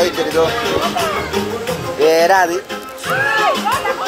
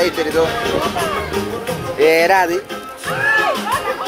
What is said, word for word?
Querido, era de